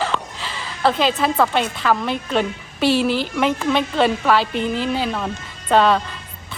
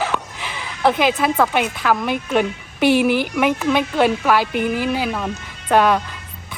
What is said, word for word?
โอเคฉันจะไปทำไม่เกินปีนี้ไม่ไม่เกินปลายปีนี้แน่นอนจะ